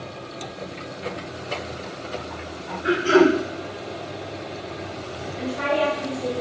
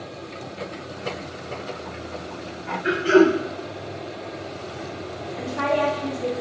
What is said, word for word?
And try to actually